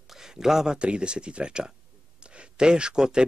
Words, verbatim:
Glava trideset treća. Teško te